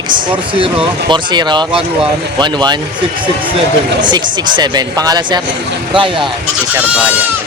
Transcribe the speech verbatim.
four zero four zero one one one one six six seven six six seven. Pangalan, sir? Brian. Si Sir Brian.